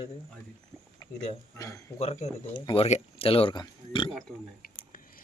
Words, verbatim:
ఇదే గురకే ఇది గురకే తెల్ల గురక